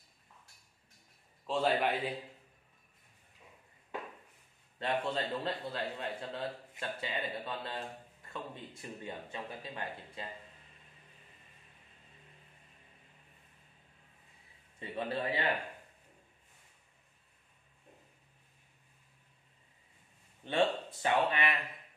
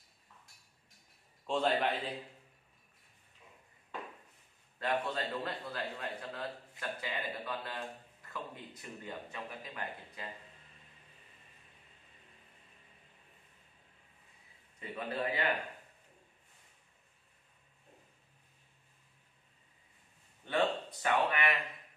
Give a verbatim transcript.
Cô dạy vậy gì? Đó, cô dạy đúng đấy, cô dạy như vậy cho nó chặt chẽ để các con không bị trừ điểm trong các cái bài kiểm tra. Thử con nữa nhá. Lớp sáu A